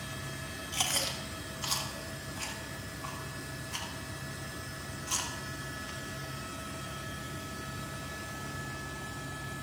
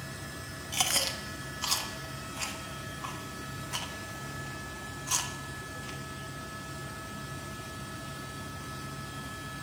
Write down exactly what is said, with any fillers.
(no speech)